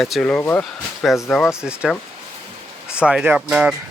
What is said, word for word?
চলো বা প্যাচ দেওয়া সিস্টেম সাইডে আপনার